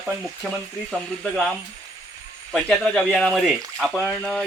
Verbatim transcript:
पण मुख्यमंत्री समृद्ध ग्राम पंचायत राज अभियानामध्ये आपण